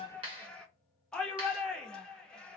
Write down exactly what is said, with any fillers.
Are you ready?